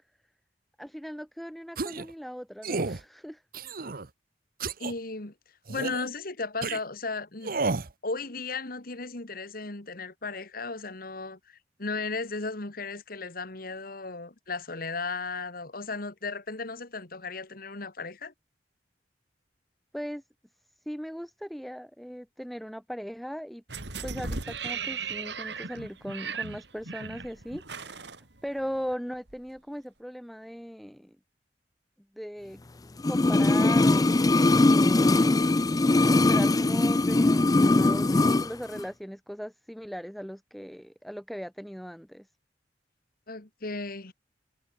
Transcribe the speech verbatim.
Al final no quedó ni una cosa ni la otra, ¿no? Y bueno, no sé si te ha pasado, o sea, n- hoy día no tienes interés en tener pareja, o sea, no, no eres de esas mujeres que les da miedo la soledad, o, o sea, no, de repente no se te antojaría tener una pareja. Pues sí me gustaría eh, tener una pareja y pues ahorita como que sí intento salir con, con más personas y así, pero no he tenido como ese problema de, de comparar o, o, o esperar como de futuros vínculos o relaciones cosas similares a los que, a lo que había tenido antes. Ok.